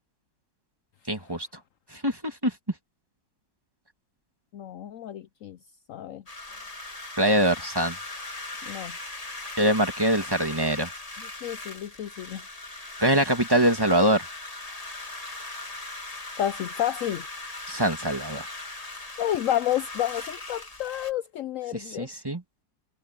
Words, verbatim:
Qué injusto. No, mariquis, a ver. Playa de Orsán. No, Yo le marqué del Sardinero. difícil, difícil. ¿Cuál es la capital de El Salvador? Fácil, fácil. San Salvador. Ay, vamos, vamos empatados, qué Sí, sí, nervios. sí.